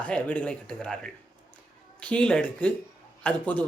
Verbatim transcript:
வீடுகளை கட்டுகிறார்கள். கீழடுக்கு அது பொதுவாக